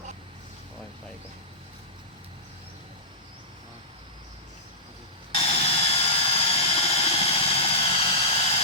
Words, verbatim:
ปล่อยไปก่อน